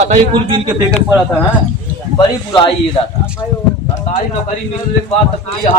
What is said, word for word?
पता ही कुल बिल के फेंके पड़ा था है, बड़ी बुराई है दादा। सरकारी नौकरी मिलने के बाद